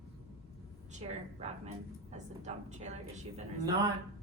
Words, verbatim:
Chair Rockman, has the dump trailer issue been resolved? Not